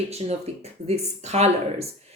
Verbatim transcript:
of the, these colors